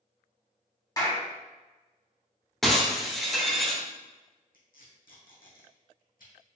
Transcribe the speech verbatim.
(no speech)